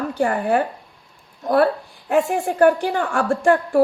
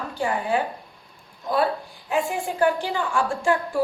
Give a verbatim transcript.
क्या है। और ऐसे ऐसे करके ना अब तक